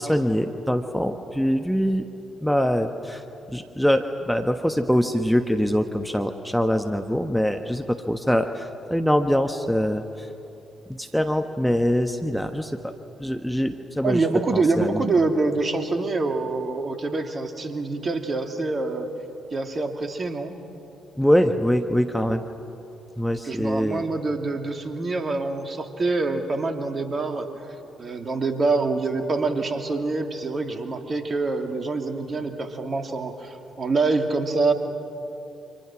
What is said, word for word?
soigné, dans le fond. Puis lui, ben, je, ben, dans le fond, c'est pas aussi vieux que les autres comme Charles, Charles Aznavour, mais je sais pas trop. Ça, ça a une ambiance euh, différente, mais similaire. Je sais pas. Je, j'ai, ça ouais, il y a beaucoup, de, il y a beaucoup de, de, de chansonniers au, au Québec. C'est un style musical qui est assez, euh, qui est assez apprécié, non? Oui, oui, oui, quand même. Ouais, c'est... Je me rappelle, moi, de, de, de souvenirs, on sortait euh, pas mal dans des bars, euh, dans des bars où il y avait pas mal de chansonniers. Puis c'est vrai que je remarquais que euh, les gens, ils aimaient bien les performances en, en live comme ça.